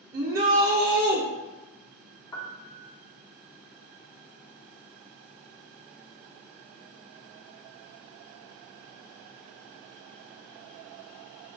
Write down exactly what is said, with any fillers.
No!